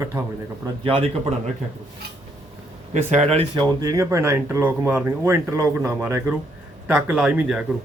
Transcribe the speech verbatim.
ਇਕੱਠਾ ਹੋ ਜਾਂਦਾ ਕੱਪੜਾ, ਜ਼ਿਆਦਾ ਕੱਪੜਾ ਨਾ ਰੱਖਿਆ ਕਰੋ। ਇਹ ਸਾਈਡ ਵਾਲੀ ਸਿਉਣ ਤੇ ਜਿਹੜੀਆਂ ਭੈਣਾਂ ਇੰਟਰਲੋਕ ਮਾਰਦੀਆਂ ਉਹ ਇੰਟਰਲੋਕ ਨਾ ਮਾਰਿਆ ਕਰੋ, ਟੱਕ ਲਾਜ਼ਮੀ ਦਿਆ ਕਰੋ।